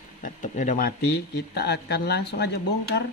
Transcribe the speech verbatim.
Laptopnya udah mati, kita akan langsung aja bongkar